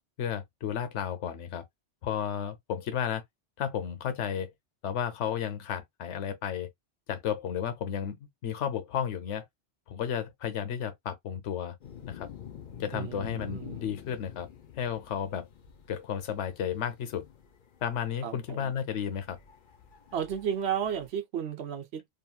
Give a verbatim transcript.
เพื่อดูลาดราวก่อนเนี่ยครับ พอผมคิดว่านะ ถ้าผมเข้าใจ แต่ว่าเขายังขาดหายอะไรไปจากตัวผม หรือว่าผมยังมีข้อบกพร่องอยู่ อย่างเงี้ย ผมก็จะพยายามที่จะปรับปรุงตัวนะครับ จะทำตัวให้มันดีขึ้นน่ะครับ ให้เอา เขาแบบเกิดความสบายใจมากที่สุด ประมาณนี้ ครคัุบณคิดว่าผม น่าจะดีไหมครับ? อ๋อ จริง ๆ แล้วอย่างที่คุณกำลังคิด